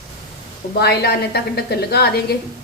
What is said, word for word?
उबाल आने तक ढक्कन लगा देंगे।